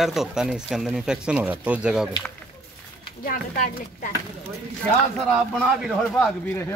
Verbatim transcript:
तो होता नहीं, इसके अंदर इन्फेक्शन हो जाता है उस जगह पे जहाँ पे पैड लगता है। क्या सर आप बना भी रहे हो, भाग भी रहे हो।